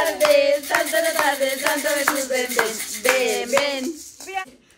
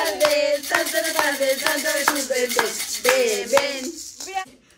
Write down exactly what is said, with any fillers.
tarde, Santa tarde, Santa tarde, ven, ven, ven.